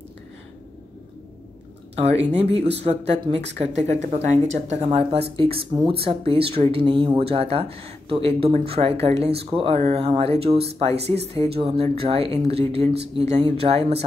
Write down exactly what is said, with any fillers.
और इन्हें भी उस वक्त तक मिक्स करते करते पकाएंगे जब तक हमारे पास एक स्मूथ सा पेस्ट रेडी नहीं हो जाता। तो एक दो मिनट फ्राई कर लें इसको। और हमारे जो स्पाइसेस थे, जो हमने ड्राई इंग्रेडिएंट्स यानी ड्राई मसाले